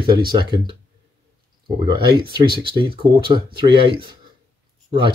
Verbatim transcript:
thirty-second. What we got? Eighth, three sixteenth, quarter, three eighth. Right.